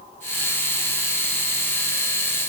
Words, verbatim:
(no speech)